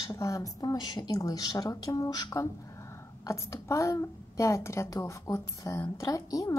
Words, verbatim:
Сшиваем с помощью иглы с широким ушком, отступаем пять рядов от центра и